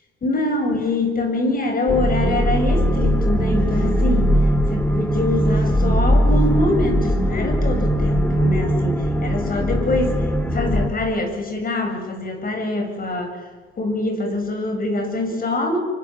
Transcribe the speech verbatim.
Não, e também era, o horário era restrito, né? Então, assim, você podia usar só alguns momentos, não era todo o tempo, né? Assim, era só depois fazer a tarefa. Você chegava, fazia a tarefa, comia, fazia as suas obrigações só no